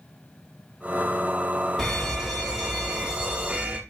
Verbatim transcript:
(no speech)